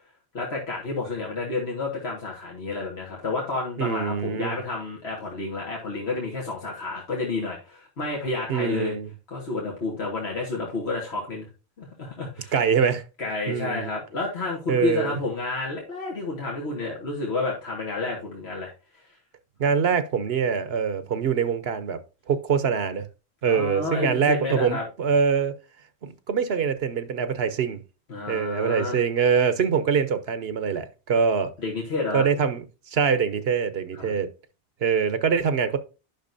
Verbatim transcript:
แล้วแต่กะที่บอกส่วนใหญ่มันจะเดือนนึงก็ประจำสาขานี้อะไรแบบนี้ครับแต่ว่าตอนตอนหลังครับผมย้ายไปทำ Airport Link แล้ว Airport Link ก็จะมีแค่สองสาขาก็จะดีหน่อยไม่พญาไทเลยก็สุวรรณภูมิแต่วันไหนได้สุวรรณภูมิก็จะช็อกนิดไกลใช่ไหมไกลใช่ครับแล้วทางคุณพี่จะทำผมงานแรกๆที่คุณทำที่คุณเนี่ยรู้สึกว่าแบบทำเป็นงานแรกคุณถึงงานอะไรงานแรกผมเนี่ยเออผมอยู่ในวงการแบบพวกโฆษณาเนอะเออซึ่งงานแรกผมเออผมก็ไม่เชิง entertainment เป็น advertising เออ advertising เออซึ่งผมก็เรียนจบด้านนี้มาเลยแหละก็เด็กนิเทศก็ได้ทำใช่เด็กนิเทศเด็กนิเทศเออแล้วก็ได้ทำงานก็